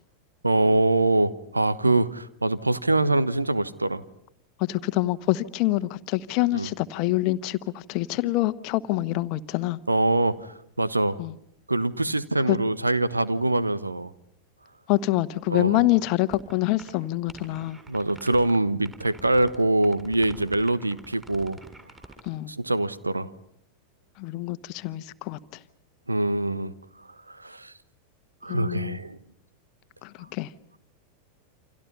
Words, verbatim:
어, 아, 그, 맞아. 버스킹 하는 사람들 진짜 멋있더라. 맞아. 그다음 막 버스킹으로 갑자기 피아노 치다 바이올린 치고 갑자기 첼로 켜고 막 이런 거 있잖아. 어, 맞아. 응. 그 루프 그 시스템으로 자기가 다 녹음하면서, 맞아 맞아. 그 웬만히 어, 잘해갖고는 할 수 없는 거잖아. 맞아. 드럼 밑에 깔고, 위에 이제 멜로디 입히고, 응. 진짜 멋있더라. 이런 것도 재밌을 것 같아. 음, 음, 그러게. 그러게.